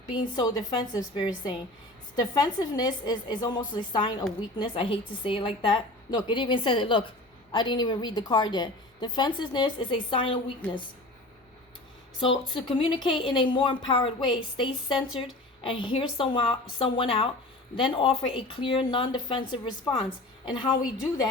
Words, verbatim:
being so defensive, Spirit saying. Defensiveness is, is almost a sign of weakness. I hate to say it like that. Look, it even says it. Look, I didn't even read the card yet. Defensiveness is a sign of weakness. So to communicate in a more empowered way, stay centered and hear someone, someone out, then offer a clear, non-defensive response. And how we do that